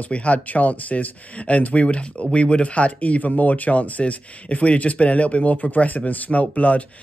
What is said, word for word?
We had chances, and we would have, we would have had even more chances if we'd have just been a little bit more progressive and smelt blood